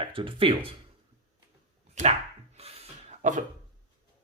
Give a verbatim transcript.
back to the field. Nou, als we